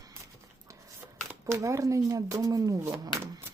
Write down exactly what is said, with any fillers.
Повернення до минулого.